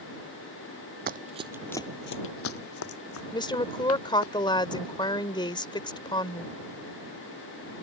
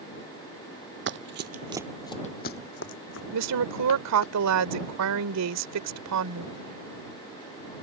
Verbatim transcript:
Mister McClure caught the lad's inquiring gaze fixed upon him.